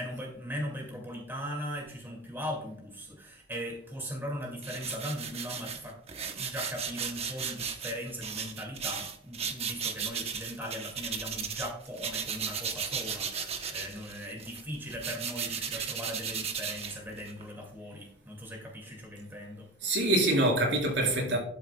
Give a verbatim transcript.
meno metropolitana e ci sono più autobus, e può sembrare una differenza da nulla, ma fa già capire un po' di differenze di mentalità, visto che noi occidentali alla fine vediamo il Giappone come una cosa sola. Eh, è difficile per noi riuscire a trovare delle differenze vedendole da fuori. Non so se capisci ciò che intendo. Sì, sì, no, ho capito perfettamente.